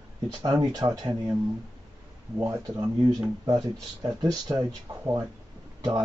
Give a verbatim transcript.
It's only titanium white that I'm using, but it's at this stage quite